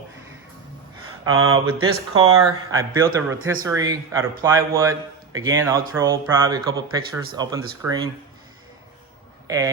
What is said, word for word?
Uh, with this car, I built a rotisserie out of plywood. Again, I'll throw probably a couple pictures up on the screen.